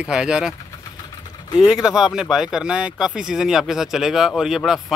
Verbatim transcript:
दिखाया जा रहा है। एक दफ़ा आपने बाय करना है, काफ़ी सीज़न ये आपके साथ चलेगा और ये बड़ा